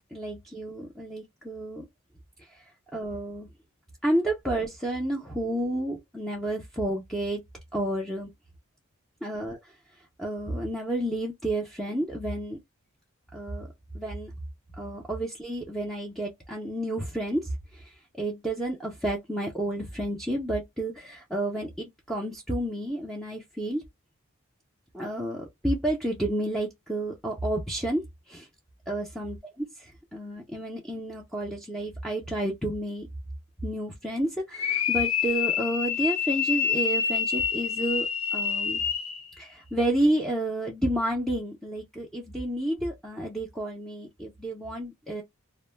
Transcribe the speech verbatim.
like you like uh, uh, I'm the person who never forget or uh, uh, never leave their friend when uh, when uh, obviously when I get a new friends. It doesn't affect my old friendship, but uh, when it comes to me, when I feel uh, people treated me like uh, a option uh, sometimes. Uh, even in uh, college life I try to make new friends, but uh, uh, their friendship uh, friendship is uh, um, very uh, demanding. Like uh, if they need uh, they call me, if they want uh,